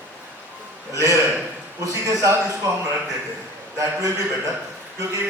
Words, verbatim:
ले रहे हैं, उसी के साथ इसको हम रख देते हैं, दैट विल बी बेटर, क्योंकि